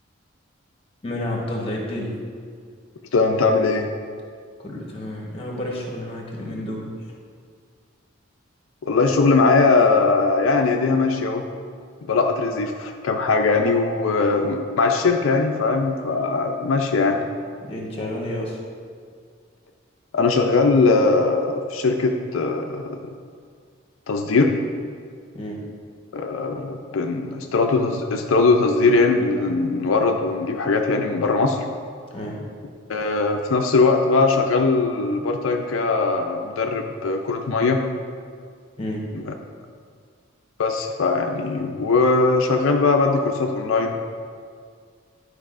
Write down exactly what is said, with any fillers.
ما انا عبد الله الدين. تمام، بتعمل ايه؟ كله تمام. ايه اخبار الشغل معاك اليومين دول؟ والله الشغل معايا يعني اديها ماشية اهو. بلقط رزقي في كام حاجة يعني، ومع الشركة يعني فاهم، فماشية يعني. ايه انت شغال ايه اصلا؟ أنا شغال آه، في شركة آه، تصدير. مم. بن استيراد وتص- استيراد وتصدير يعني، نورد ونجيب حاجات يعني من بره مصر. اه. آه، في نفس الوقت بقى شغال بارت تايم كمدرب كرة مية. مم. بس فيعني وشغال بقى بدي كورسات اونلاين.